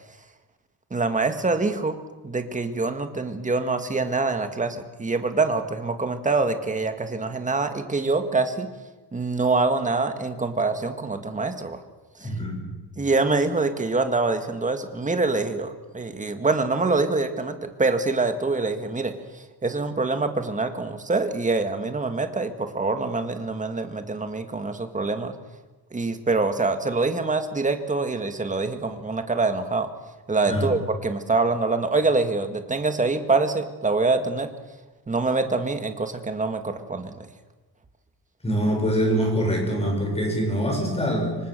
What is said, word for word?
La maestra dijo de que yo no, ten- yo no hacía nada en la clase. Y es verdad, nosotros hemos comentado de que ella casi no hace nada y que yo casi no hago nada en comparación con otros maestros, ¿va? Y ella me dijo de que yo andaba diciendo eso. Mire, le dije yo. Y, y, bueno, no me lo dijo directamente, pero sí la detuve y le dije, mire, ese es un problema personal con usted y ella, a mí no me meta y por favor no me ande, no me ande metiendo a mí con esos problemas. Y, pero, o sea, se lo dije más directo y le- se lo dije con una cara de enojado. La detuve Claro. porque me estaba hablando, hablando. Oiga, le dije yo, deténgase ahí, párese, la voy a detener. No me meta a mí en cosas que no me corresponden, le dije. No, pues es lo más correcto, man, porque si no vas a estar